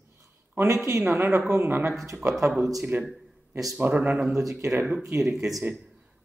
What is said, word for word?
অনেকেই নানা রকম নানা কিছু কথা বলছিলেন যে স্মরণানন্দজিকে এরা লুকিয়ে রেখেছে,